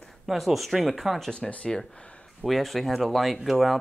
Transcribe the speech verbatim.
Nice little stream of consciousness here. We actually had a light go out